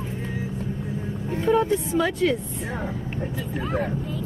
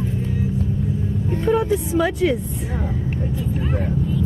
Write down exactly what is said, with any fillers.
You put all the smudges. Yeah, I just did that.